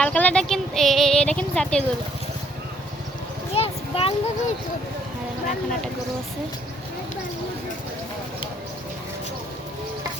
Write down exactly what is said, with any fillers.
লাল কালারটা কিন্তু এটা কিন্তু জাতীয় গরু। এখন একটা গরু আছে।